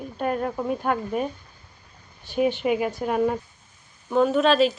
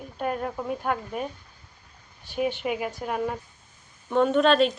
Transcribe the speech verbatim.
এটা এরকমই থাকবে। শেষ হয়ে গেছে রান্না। বন্ধুরা দেখতে